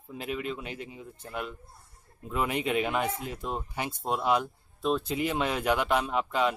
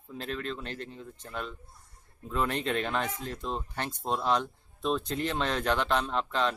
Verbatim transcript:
तो मेरे वीडियो को नहीं देखेंगे तो चैनल ग्रो नहीं करेगा ना, इसलिए तो थैंक्स फॉर ऑल। तो चलिए मैं ज़्यादा टाइम आपका